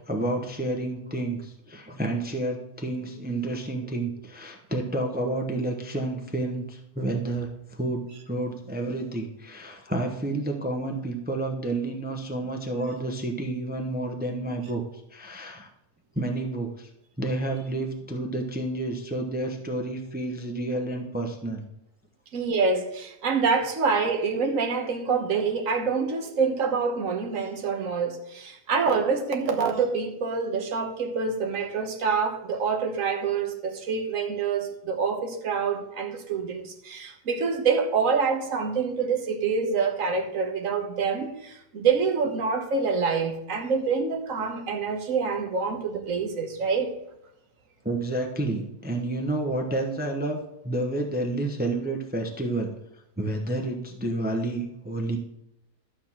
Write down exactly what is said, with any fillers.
about sharing things and share things, interesting things. They talk about election, films, weather, food, roads, everything. I feel the common people of Delhi know so much about the city, even more than my books, many books. They have lived through the changes, so their story feels real and personal. Yes, and that's why even when I think of Delhi, I don't just think about monuments or malls. I always think about the people, the shopkeepers, the metro staff, the auto drivers, the street vendors, the office crowd, and the students. Because they all add something to the city's uh, character. Without them, Delhi would not feel alive, and they bring the calm energy and warmth to the places, right? Exactly. And you know what else I love? The way Delhi celebrate festival. Whether it's Diwali, Holi,